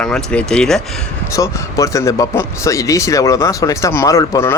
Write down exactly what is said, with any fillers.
சரியா தெரியல. ஸோ பொறுத்து வந்து பார்ப்போம். ஸோ டிசியில் எவ்வளோ தான். ஸோ நெக்ஸ்ட்டாக மார்வல் போனோன்னா